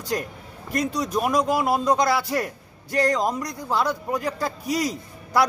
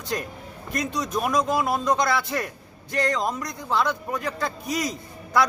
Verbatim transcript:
কিন্তু জনগণ অন্ধকারে আছে যে এই অমৃত ভারত প্রজেক্টটা কি, তার